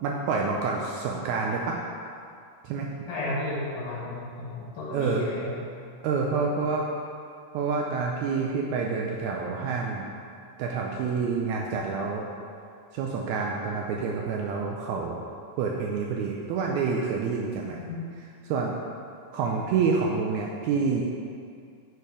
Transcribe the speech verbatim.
มันปล่อยมาก่อนสงกรานต์ด้วยปะใช่ไหมใช่ครับพี่ประมาณต้นเออปีอะไรเงี้ยเออเพราะเพราะว่าเพราะว่าตอนพี่พี่ไปเดินแถวๆห้างแต่แถวที่งานจัดแล้วช่วงสงกรานต์ตอนนั้นไปเที่ยวกับเพื่อนแล้วเขาเปิดเพลงนี้พอดีก็ว่าได้เคยได้ยินจากไหนส่วนของพี่ของลุงเนี่ยพี่